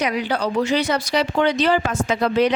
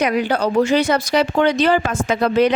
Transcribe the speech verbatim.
চ্যানেলটা অবশ্যই সাবস্ক্রাইব করে দিও আর পাশে থাকা বেল